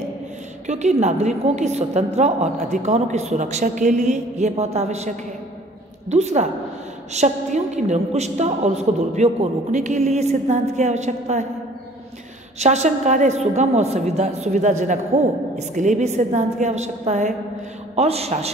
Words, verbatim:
क्योंकि नागरिकों की स्वतंत्रता और अधिकारों की सुरक्षा के लिए यह बहुत आवश्यक है। दूसरा, शक्तियों की निरंकुशता और उसको दुरुपयोग को रोकने के लिए सिद्धांत की आवश्यकता है। शासन कार्य सुगम और सुविधा सुविधाजनक हो, इसके लिए भी सिद्धांत की आवश्यकता है। और शासन